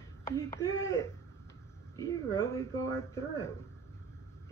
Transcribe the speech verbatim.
You good? You really going through.